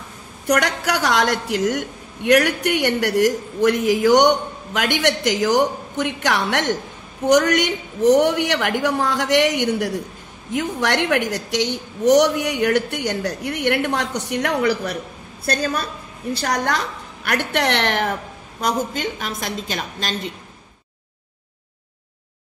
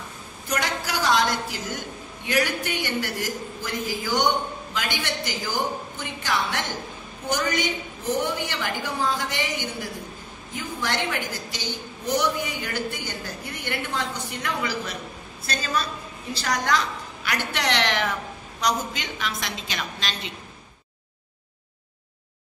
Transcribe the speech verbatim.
தொடக்க காலத்தில் எழுத்து என்பது ஒலியையோ வடிவத்தையோ குறிக்காமல் பொருளின் ஓவிய வடிவமாகவே இருந்தது. இவ்வரி வடிவத்தை ஓவிய எழுத்து என்பது. இது இரண்டு மார்க் கொஸ்டின்ல உங்களுக்கு வரும். சரியாமா? இன்ஷா அல்லாஹ் அடுத்த வகுப்பில் நாம் சந்திக்கலாம். நன்றி.